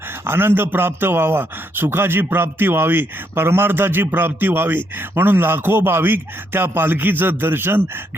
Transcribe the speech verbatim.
आनंद प्राप्त व्हावा, सुखाची प्राप्ती व्हावी, परमार्थाची प्राप्ती व्हावी म्हणून लाखो भाविक त्या पालखीचं दर्शन